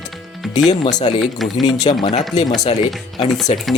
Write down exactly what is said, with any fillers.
D M मसाले गृहिणींच्या मनातले मसाले आणि चटणी